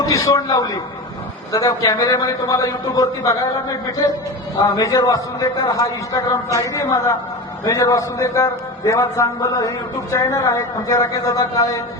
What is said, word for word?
ती सोंड लावली तर त्या कॅमेऱ्यामध्ये तुम्हाला युट्यूब वरती बघायला भेटेल. मेजर वासुंदेकर हा इंस्टाग्रामचा आयडी आहे माझा. मेजर वासुंदेकर देवात सांग भलं हे युट्यूब चॅनल आहे. तुमच्या रकेदादा काय